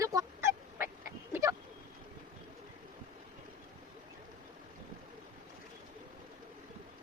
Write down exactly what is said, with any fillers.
(no speech)